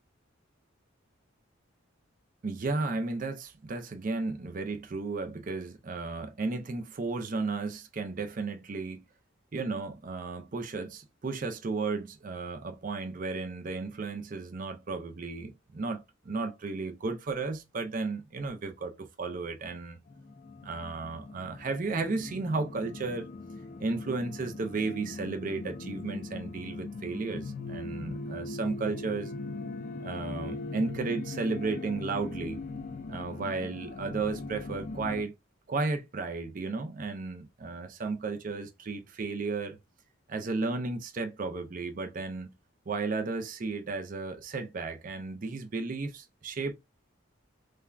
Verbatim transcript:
Yeah, I mean that's that's again very true uh, because uh, anything forced on us can definitely, you know, uh, push us push us towards uh, a point wherein the influence is not probably not not really good for us, but then you know we've got to follow it. And uh, uh, have you have you seen how culture influences the way we celebrate achievements and deal with failures? And uh, some cultures um, encourage celebrating loudly, uh, while others prefer quiet, quiet pride. You know, and uh, some cultures treat failure as a learning step, probably, but then while others see it as a setback. And these beliefs shape